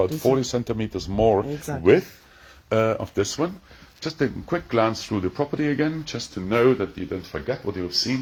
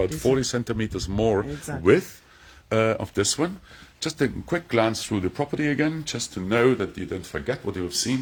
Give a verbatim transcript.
about forty centimeters more exactly. width uh, of this one. Just take a quick glance through the property again, just to know that you don't forget what you have seen.